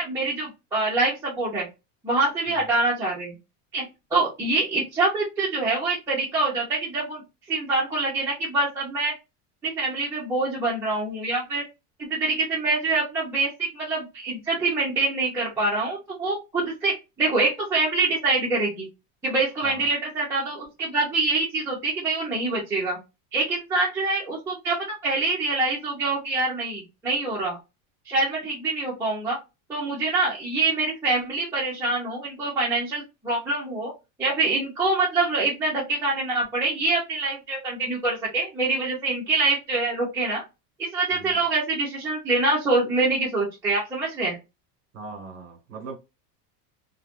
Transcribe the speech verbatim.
मेरी जो life support है वहां से भी हटाना चाह रहे हैं। ठीक है, तो ये इच्छा मृत्यु जो है वो एक तरीका हो जाता है कि जब उन- किसी इंसान को लगे ना कि बस अब मैं अपनी फैमिली पे बोझ बन रहा हूँ, या फिर किसी तरीके से मैं जो है अपना बेसिक मतलब इज्जत ही मेंटेन नहीं कर पा रहा हूँ, तो वो खुद से देखो, एक तो फैमिली डिसाइड करेगी कि भाई इसको हाँ। वेंटिलेटर से हटा दो, उसके बाद भी यही चीज होती है कि भाई वो नहीं बचेगा। एक इंसान जो है उसको क्या पता पहले ही रियलाइज हो गया हो कि यार नहीं, नहीं हो रहा, शायद मैं ठीक भी नहीं हो पाऊंगा, तो मुझे ना ये मेरी फैमिली परेशान हो, इनको फाइनेंशियल प्रॉब्लम हो, या फिर इनको मतलब इतने धक्के खाने ना पड़े, ये अपनी लाइफ जो है कंटिन्यू कर सके, मेरी वजह से इनकी लाइफ जो है रुके ना, इस वजह से हम्म। लोग ऐसे डिसीजंस लेना सो, लेने की सोचते हैं। आप समझ रहे हैं? हाँ हाँ हाँ, मतलब